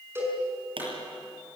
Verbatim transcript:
(no speech)